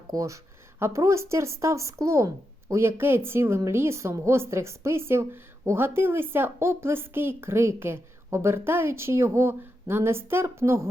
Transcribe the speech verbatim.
також, а простір став склом, у яке цілим лісом гострих списів угатилися оплески й крики, обертаючи його на нестерпно